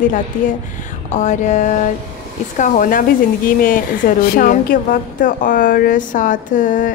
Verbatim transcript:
दिलाती है और इसका होना भी ज़िंदगी में ज़रूरी है। शाम के वक्त और साथ